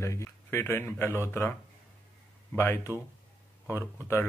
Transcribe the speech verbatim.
जाएगी। फिर ट्रेन बेलोतरा, बायतू और उतर